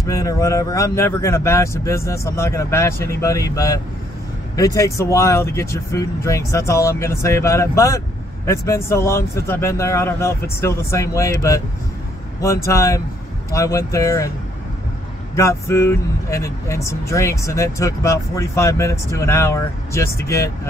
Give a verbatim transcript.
or whatever. I'm never going to bash a business. I'm not going to bash anybody, but it takes a while to get your food and drinks. That's all I'm going to say about it. But it's been so long since I've been there. I don't know if it's still the same way, but one time I went there and got food and, and, and some drinks, and it took about forty-five minutes to an hour just to get